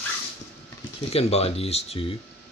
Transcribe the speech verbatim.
You can buy these too.